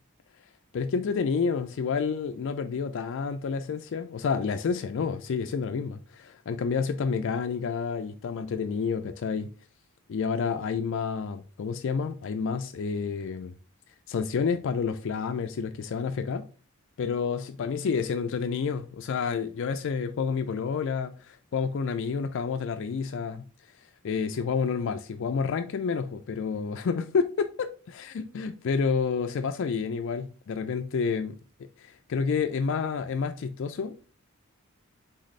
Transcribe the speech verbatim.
Pero es que entretenido, si igual no ha perdido tanto la esencia. O sea, la esencia no, sigue siendo la misma. Han cambiado ciertas mecánicas y está más entretenido, ¿cachai? Y ahora hay más, ¿cómo se llama? Hay más eh, sanciones para los flamers y los que se van a fecar. Pero sí, para mí sigue siendo entretenido. O sea, yo a veces juego con mi polola, jugamos con un amigo, nos cagamos de la risa. Eh, si jugamos normal, si jugamos ranked menos, pues, pero pero se pasa bien igual. De repente, eh, creo que es más, es más chistoso.